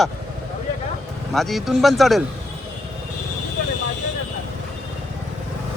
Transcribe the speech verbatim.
माझी इथून पण चढेल.